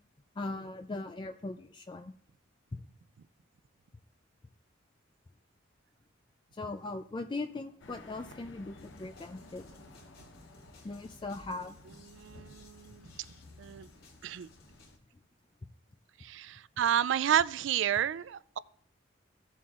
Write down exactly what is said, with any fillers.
uh, the air pollution. So, uh, what do you think? What else can we do to prevent it? Do we still have? Um, I have here